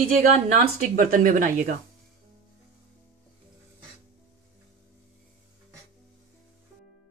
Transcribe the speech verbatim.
कीजिएगा, non stick बर्तन में बनाइएगा।